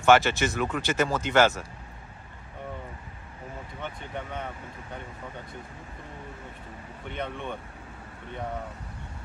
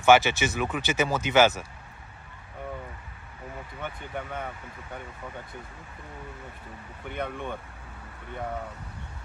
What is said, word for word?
faci acest lucru? Ce te motivează? Uh, o motivație de-a mea pentru care eu fac acest lucru, nu știu, bucuria lor, bucuria